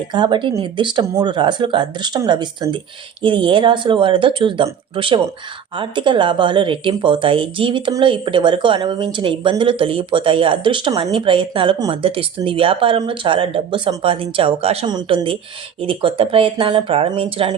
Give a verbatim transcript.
కాబట్టి నిర్దిష్ట మూడు రాశులకు అదృష్టం లభిస్తుంది. ఇది ఏ రాశుల వారిదో చూద్దాం. వృషభం. ఆర్థిక లాభాలు రెట్టింపు అవుతాయి. జీవితంలో ఇప్పటి వరకు అనుభవించిన ఇబ్బందులు తొలగిపోతాయి. అదృష్టం అన్ని ప్రయత్నాలకు మద్దతు ఇస్తుంది. వ్యాపారంలో చాలా డబ్బు సంపాదించే అవకాశం ఉంటుంది. ఇది కొత్త ప్రయత్నాలను ప్రారంభించడానికి